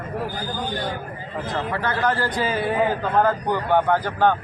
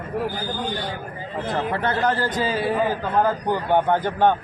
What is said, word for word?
અચ્છા, ફટાકડા જે છે એ તમારા ભાજપના